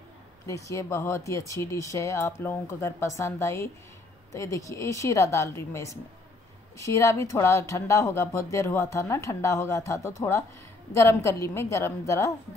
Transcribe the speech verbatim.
देखिए बहुत ही अच्छी डिश है। आप लोगों को अगर पसंद आई तो ये देखिए, ये शीरा डाल रही मैं इसमें। शीरा भी थोड़ा ठंडा होगा, बहुत देर हुआ था ना, ठंडा होगा था तो थोड़ा गरम कर ली मैं, गरम ज़रा